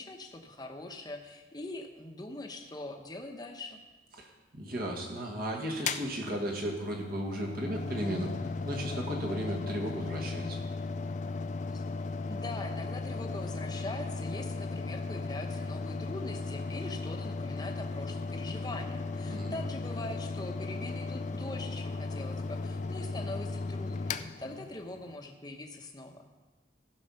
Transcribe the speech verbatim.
обещает что-то хорошее и думает, что делать дальше. Ясно. А есть ли случаи, когда человек вроде бы уже привык к переменам, но через какое-то время тревога возвращается? Да, иногда тревога возвращается, если, например, появляются новые трудности или что-то напоминает о прошлом переживании. Также бывает, что перемены идут дольше, чем хотелось бы, но и становится трудно. Тогда тревога может появиться снова.